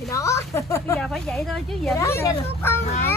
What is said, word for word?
Thì đó. Bây giờ phải vậy thôi chứ giờ đó.